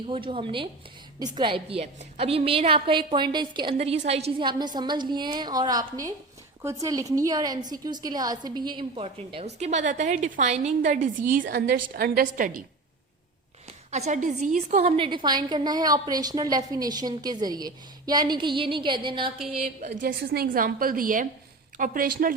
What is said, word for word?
हो जो हमने डिस्क्राइब किया है। अब ये मेन आपका एक पॉइंट है, इसके अंदर ये सारी चीजें आपने समझ ली हैं और आपने खुद से लिखनी है और एमसीक्यूज के लिहाज से भी ये इंपॉर्टेंट है। उसके बाद आता है defining the disease under study. अच्छा, डिजीज को हमने डिफाइन करना है ऑपरेशनल डेफिनेशन के जरिए, यानी कि ये नहीं कह देना कि जैसे उसने एग्जांपल दिया है ऑपरेशनल